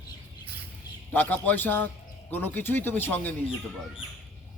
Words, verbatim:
টাকা পয়সা কোনো কিছুই তুমি সঙ্গে নিয়ে যেতে পারবে।